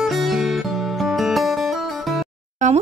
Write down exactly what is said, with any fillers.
Kamu